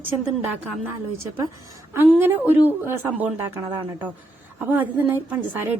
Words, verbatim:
ചെന്തുണ്ടാക്കാം എന്ന് ആലോചിച്ചപ്പോൾ അങ്ങനെ ഒരു സംഭവം ഉണ്ടാക്കണതാണ് കേട്ടോ. അപ്പോൾ ആദ്യം തന്നെ പഞ്ചസാര